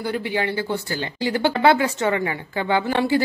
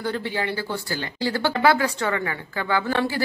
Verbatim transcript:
അതൊരു ബിരിയാണിന്റെ കോസ്റ്റ് അല്ലേ. ഇതിപ്പോ കബാബ് റെസ്റ്റോറന്റ് ആണ്. കബാബ് നമുക്ക്